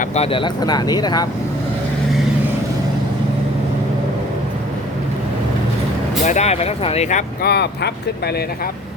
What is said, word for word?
ก็เดี๋ยวลักษณะนี้นะครับเมื่อได้มาลักษณะนี้ครับก็พับขึ้นไปเลยนะครับ